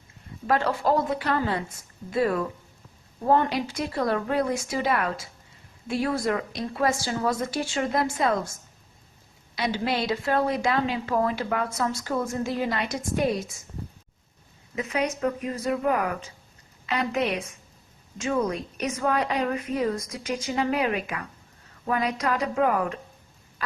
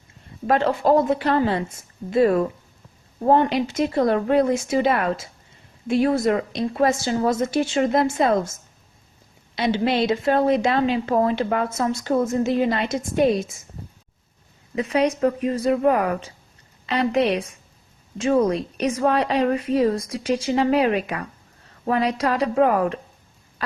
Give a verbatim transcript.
But of all the comments, though, one in particular really stood out. The user in question was the teacher themselves, and made a fairly damning point about some schools in the United States. The Facebook user wrote, "And this, Julie, is why I refused to teach in America. When I taught abroad,